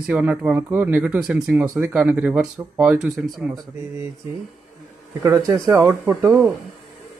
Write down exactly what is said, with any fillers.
ఉన్నట్టు మనకు negative sensing వస్తుంది, కానీ ఇది రివర్స్ పాజిటివ్ సెన్సింగ్ వస్తుంది. ఇది ఇక్కడ వచ్చేసి అవుట్పుట్